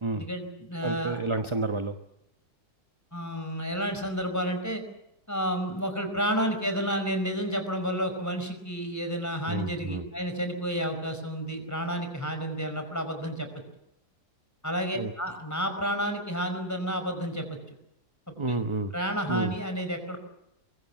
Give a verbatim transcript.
హ్మ్. ఎందుకంటే అంటే ఆహ్, ఎలాంటి సందర్భాల్లో? హ్మ్. ఎలాంటి సందర్భాలంటే ఆహ్, ఒకళ్ళ ప్రాణానికి ఏదైనా నేను నిజం చెప్పడం వల్ల ఒక మనిషికి ఏదైనా హాని హ్మ్. జరిగి హ్మ్. ఆయన చనిపోయే అవకాశం ఉంది. ప్రాణానికి హాని ఉంది అన్నప్పుడు అబద్ధం చెప్పొచ్చు. అలాగే నా ఓకే. నా ప్రాణానికి హాని ఉందన్నా అబద్ధం చెప్పొచ్చు. తప్పే. హ్మ్. హ్మ్. హ్మ్. ప్రాణహాని అనేది ఎక్కడ